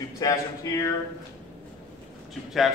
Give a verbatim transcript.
Two potassium here, two potassium.